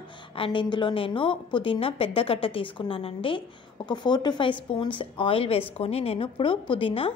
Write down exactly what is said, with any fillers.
And ఇందులో నేను పుదీనా పెద్ద కట్ట తీసుకున్నానండి. ఒక four to five spoons oil వేసుకొని నేను ఇప్పుడు పుదీనా